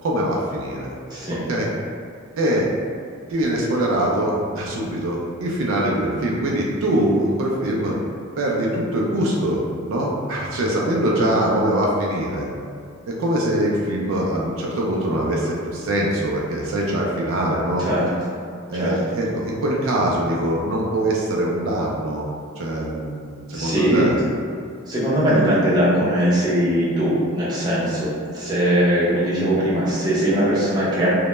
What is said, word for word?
come va a finire? Sì. Ok? E ti viene spoilerato da subito il finale del film, quindi tu in quel film perdi tutto il gusto, no? Cioè sapendo già come va a finire, è come se il film a un certo punto non avesse più senso, perché sai già il finale, no? Certo. Certo. Eh, ecco, in quel caso dico, non può essere un danno, cioè, secondo sì. me... Secondo me dipende da come sei tu, nel senso, se, come dicevo prima, se sei una persona che